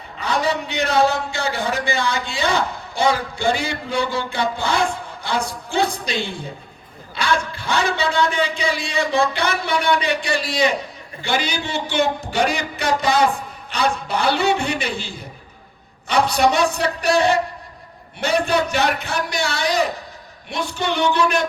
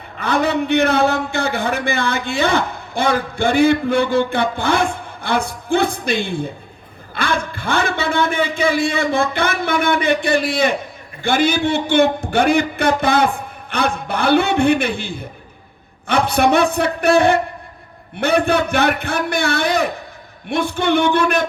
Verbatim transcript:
आलमगीर आलम का घर में आ गया और गरीब लोगों का पास आज कुछ नहीं है। आज घर बनाने के लिए, मकान बनाने के लिए गरीबों को, गरीब का पास आज बालू भी नहीं है। आप समझ सकते हैं, मैं जब झारखंड में आए मुझको लोगों ने